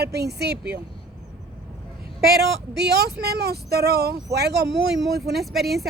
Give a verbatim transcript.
al principio. Pero Dios me mostró, fue algo muy, muy, fue una experiencia